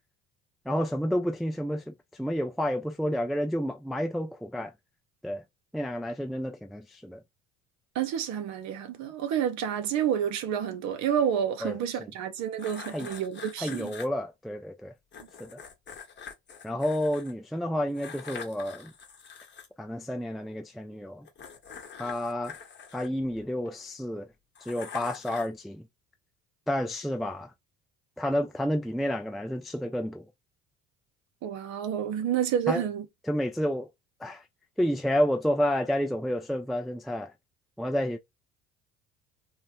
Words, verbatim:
然后什么都不听，什么什什么也话也不说，两个人就埋埋头苦干。对，那两个男生真的挺能吃的。啊，确实还蛮厉害的。我感觉炸鸡我就吃不了很多，因为我很不喜欢炸鸡那个很太很油的太油皮。了，对对对，是的。然后女生的话，应该就是我谈了三年的那个前女友，她她一米六四，只有八十二斤，但是吧，她能她能比那两个男生吃的更多。哇哦，那确实她很就每次我，哎，就以前我做饭，家里总会有剩饭剩菜，我要在一起